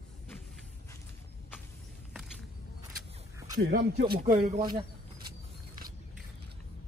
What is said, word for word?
Chỉ năm triệu một cây thôi các bác nhé.